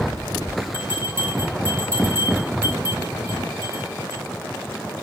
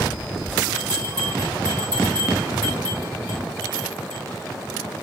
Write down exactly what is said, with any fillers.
(no speech)